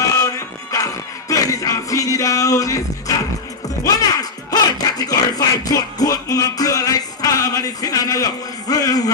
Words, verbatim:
Burnies and feed it down. One man, whole category five, put, put, blow like star, and it's in another.